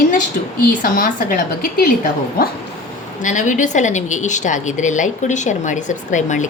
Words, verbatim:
ಇನ್ನಷ್ಟು ಈ ಸಮಾಸಗಳ ಬಗ್ಗೆ ತಿಳಿತಾ ಹೋಗುವ. ನನ್ನ ವಿಡಿಯೋಸ್ ಎಲ್ಲ ನಿಮಗೆ ಇಷ್ಟ ಆಗಿದ್ದರೆ ಲೈಕ್ ಕೊಡಿ, ಶೇರ್ ಮಾಡಿ, ಸಬ್ಸ್ಕ್ರೈಬ್ ಮಾಡಲಿಕ್ಕೆ